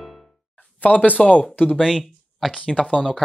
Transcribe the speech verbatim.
Fala pessoal, tudo bem? Aqui quem tá falando é o